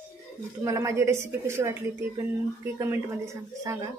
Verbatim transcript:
तुम्हाला माझी रेसिपी कशी वाटली ती पण की कमेंटमध्ये सांग सांगा